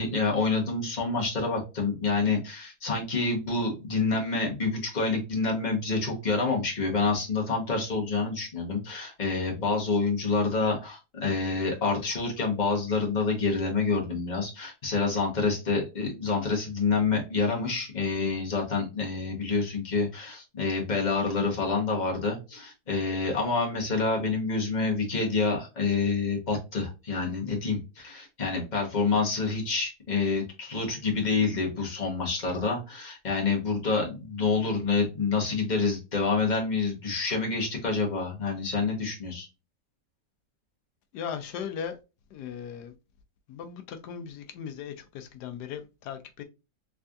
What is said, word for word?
Ya oynadığımız son maçlara baktım. Yani sanki bu dinlenme, bir buçuk aylık dinlenme bize çok yaramamış gibi. Ben aslında tam tersi olacağını düşünüyordum. Ee, bazı oyuncularda e, artış olurken bazılarında da gerileme gördüm biraz. Mesela Zantares'te e, Zantares'te dinlenme yaramış. Ee, zaten e, biliyorsun ki e, bel ağrıları falan da vardı. Ee, ama mesela benim gözüme Wikipedia e, battı. Yani ne diyeyim? Yani performansı hiç e, tutulur gibi değildi bu son maçlarda. Yani burada ne olur, ne nasıl gideriz, devam eder miyiz, düşüşe mi geçtik acaba? Yani sen ne düşünüyorsun? Ya şöyle, eee, ben bu takımı biz ikimiz de e, çok eskiden beri takip ettik.